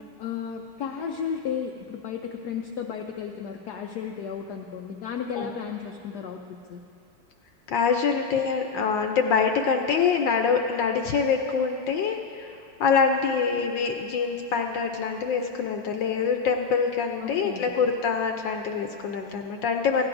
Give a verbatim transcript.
Casual day ఇప్పుడు బయటకి ఫ్రెండ్స్‌తో బయటకెళ్తున్నారు. క్యాజువల్ డే ఔట్ అనుకోండి. దానికి ఎలా ప్లాన్ చేసుకుంటారు అవుట్‌ఫిట్స్? క్యాజువల్‌టీ ఆహ్, అంటే బయటకంటే నడవ నడిచేవెక్కువుంటే అలాంటివి జీన్స్ ప్యాంట్ అట్లాంటివి వేసుకొని వెళ్తా. లేదు టెంపుల్‌కంటే ఇట్లా కుర్తా అట్లాంటివి వేసుకొని వెళ్తానన్నమాట. అంటే మన